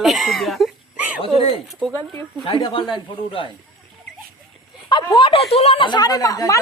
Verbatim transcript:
ওখান থেকে ফটো উঠায় ফটো তুলো না।